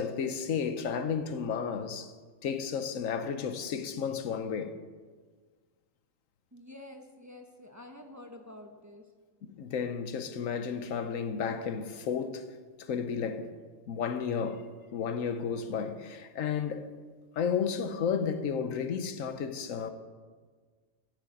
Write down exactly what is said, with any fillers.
They say traveling to Mars takes us an average of six months one way. Then just imagine traveling back and forth. It's going to be like one year. One year goes by. And I also heard that they already started some